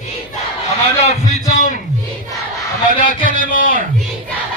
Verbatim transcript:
Amada Freetown. Amada Kennemore.